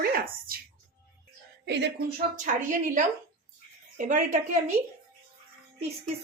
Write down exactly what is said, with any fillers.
করে আসছি। এই দেখুন সব ছাড়িয়ে নিলাম, এবার এটাকে আমি পিস পিস